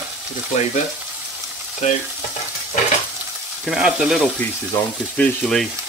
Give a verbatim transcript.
bit of flavour. So I'm going to add the little pieces on because visually